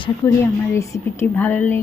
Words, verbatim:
আশা করি আমার রেসিপিটি ভালো লেগে